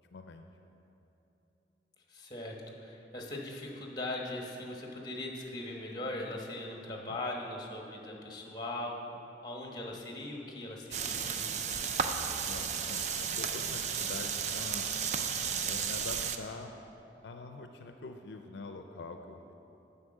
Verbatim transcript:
ultimamente. Certo. Essa dificuldade, assim, você poderia descrever melhor? Ela seria no trabalho, na sua vida pessoal? Aonde ela seria? O que ela seria? Nossa, o que eu tô com dificuldade é é me adaptar à rotina que eu vivo, né, ao local que eu vivo.